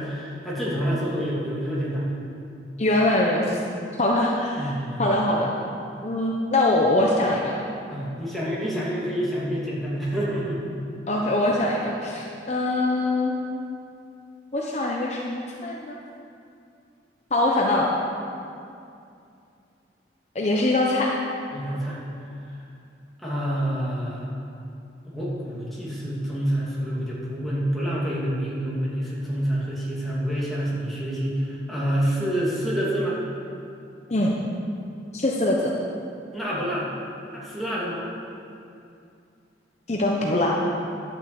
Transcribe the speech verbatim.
它正常的时候有有有点难。原来如此，好吧，好的，嗯好的，嗯，那我我想一个嗯，你想一个，你想一个可以想一点简单的。，OK，我想一个，嗯，我想一个什么菜呢？好，我想到了，也是一道菜，一道菜啊、我估计是中餐，所以我就不问，不浪费一个名额，问你是中餐和西餐，我也向你学习。啊、是四个字吗？嗯，是四个字，辣不辣？啊是辣的吗？一般不辣。